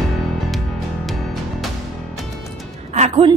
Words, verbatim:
এখন